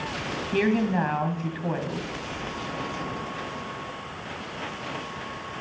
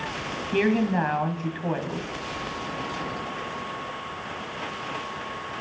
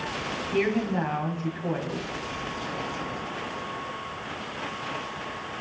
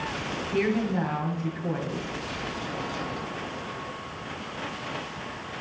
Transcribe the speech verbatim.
Hear him now, you toil.